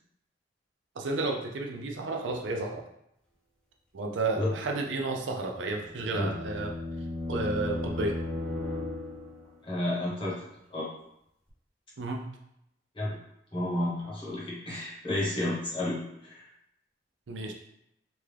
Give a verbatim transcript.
اصل انت لو بتعتبر ان دي صحراء خلاص فهي صحراء. وانت بالظبط. حدد ايه نوع الصحراء، فهي مفيش غيرها آه، ق- قطبيه. آه انتاركتيكا اه. مهم. يلا، ما ما اعرفش اقول لك ايه. ماشي، يلا اسال. ماشي.